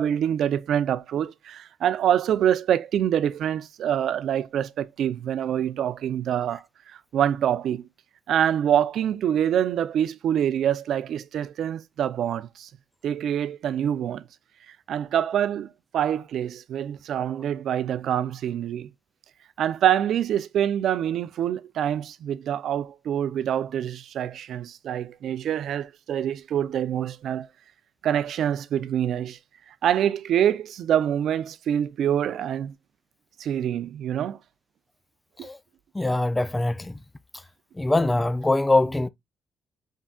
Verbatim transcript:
building the different approach, and also respecting the different uh, like perspective whenever you're talking the one topic. And walking together in the peaceful areas like strengthens the bonds, they create the new bonds. And couple fight less when surrounded by the calm scenery, and families spend the meaningful times with the outdoor without the distractions, like nature helps to restore the emotional connections between us, and it creates the moments feel pure and serene you know Yeah, definitely. Even uh, going out in